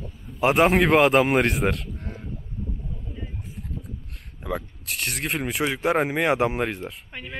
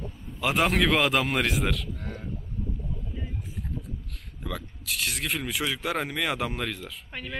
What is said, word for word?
Adam gibi adamlar izler. Bak çizgi filmi çocuklar, animeyi adamlar izler. Anime